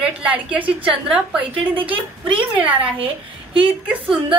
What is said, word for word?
लाडकी अशी चंद्र पैठणी देखील फ्री मिळणार आहे। ही इतकी सुंदर